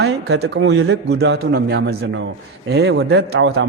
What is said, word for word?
ከጥቅሙ ይልቅ ጉዳቱ ነው የሚያመዝነው። ይሄ ወደ ጣዖት